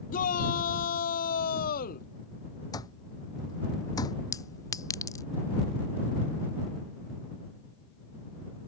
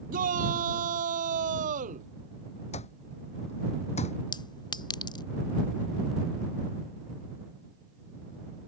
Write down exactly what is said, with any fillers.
Gol!